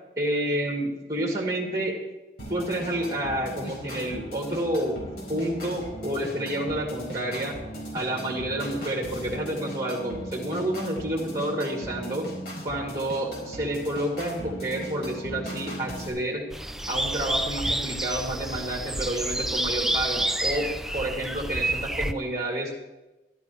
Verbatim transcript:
Eh, curiosamente, tú estarías al, a, como que en el otro punto o le estarías llevando la contraria a la mayoría de las mujeres, porque déjate cuento algo. Según algunos estudios que he estado revisando, cuando se le coloca a escoger, por decirlo así, acceder a un trabajo más complicado, más demandante, pero obviamente con mayor paga, o por ejemplo tener ciertas comodidades